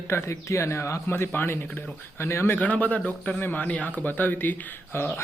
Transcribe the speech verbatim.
એકઠા થઈ અને આંખમાંથી પાણી નીકળેલું અને અમે ઘણા બધા ડૉક્ટરને માની આંખ બતાવી હતી।